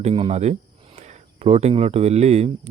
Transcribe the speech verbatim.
Floating ఉన్నది. ఫ్లోటింగ్లోకి వెళ్ళి